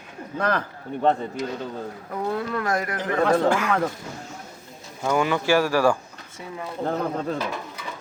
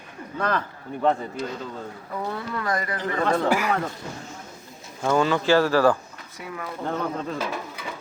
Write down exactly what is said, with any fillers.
না তুমি বাসে দিয়ে এটা অন্য না এটা হ্যাঁ অন্য কি আছে দাদা সেই মাছ না মাছ